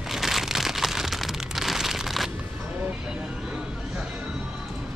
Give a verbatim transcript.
(no speech)